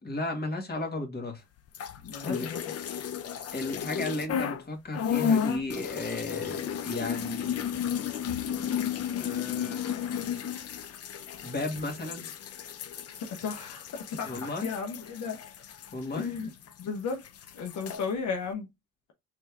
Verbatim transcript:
لا، ملهاش علاقة بالدراسة. ملهاش علاقة. الحاجة اللي انت بتفكر فيها دي آه، يعني آه، باب مثلا. صح صح والله يا عم كده. والله بالظبط، انت مش طبيعي يا عم.